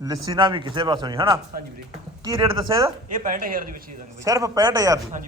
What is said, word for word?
ਲੱਸੀ ਨਾ ਵੀ ਕਿਸੇ ਪਾਸੋਂ ਨਹੀਂ ਹਨਾ। ਹਾਂਜੀ ਵੀਰੇ ਕੀ ਰੇਟ ਦੱਸਿਆ ਇਹਦਾ? ਇਹ ਪੈਂਹਠ ਹਜ਼ਾਰ ਦੀ ਵਿੱਚ ਦੇ ਦਾਂਗੇ ਸਿਰਫ ਪੈਂਹਠ ਹਜ਼ਾਰ ਦੀ। ਹਾਂਜੀ